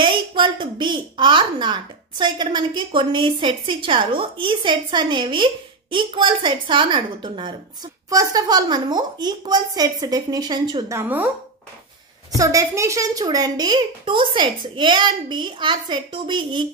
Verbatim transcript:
A equal to B are not. So ఇక్కడ మనకి కొన్ని సెట్స్ ఇచ్చారు. ఈ సెట్స్ అనేవి ఈక్వల్ సెట్స్ అని అడుగుతున్నారు. ఫస్ట్ ఆఫ్ ఆల్ మనము ఈక్వల్ సెట్స్ డెఫినేషన్ చూద్దాము. సో డెఫినేషన్ చూడండి, two sets A and B are set to be equal